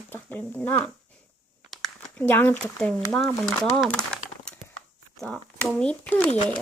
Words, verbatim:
부탁드립니다. 양해 부탁드립니다. 먼저 진짜 너무 이플이에요.